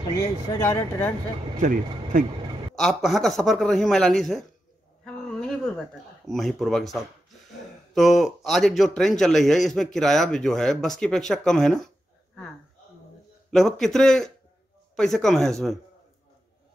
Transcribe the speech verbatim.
चलिए इससे जा रहे ट्रेन से। चलिए थैंक यू। आप कहाँ का सफ़र कर रही हैं मैलानी से? हम महीपुरवा तक। महीपुरवा के साथ। तो आज जो ट्रेन चल रही है इसमें किराया भी जो है बस की अपेक्षा कम है ना? हाँ। लगभग कितने पैसे कम है इसमें?